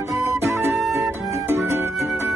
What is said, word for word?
(no speech)